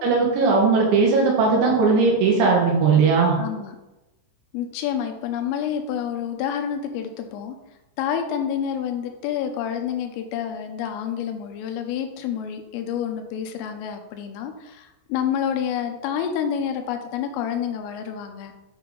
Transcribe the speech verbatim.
அளவுக்கு அவங்கள பேசுறத பார்த்து தான் குழந்தையே பேச ஆரம்பிக்கும் இல்லையா? ஆமா. நிச்சயமா. இப்ப நம்மளே இப்போ ஒரு உதாரணத்துக்கு எடுத்துப்போம். தாய் தந்தையினர் வந்துட்டு குழந்தைங்க கிட்ட வந்து ஆங்கில மொழியோ, இல்ல வேற்று மொழி ஏதோ ஒண்ணு பேசுறாங்க அப்படின்னா, நம்மளுடைய தாய் தந்தையினர பார்த்து தானே குழந்தைங்க வளருவாங்க.